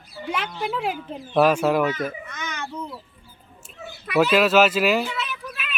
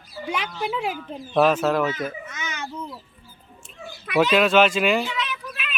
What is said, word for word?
black pen red pen సరే okay ఓకేనా సుహాసిని